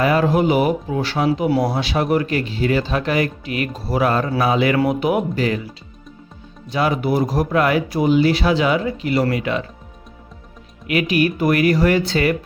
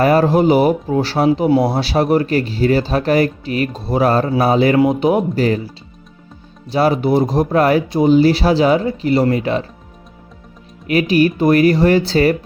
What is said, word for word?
Tyre হলো প্রশান্ত মহাসাগরকে ঘিরে থাকা একটি ঘোড়ার নালের মতো বেল্ট, যার দৈর্ঘ্য প্রায় চল্লিশ হাজার কিলোমিটার। এটি তৈরি হয়েছে